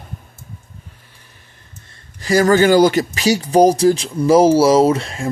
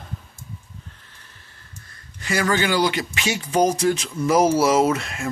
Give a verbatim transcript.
And we're going to look at peak voltage, no load, and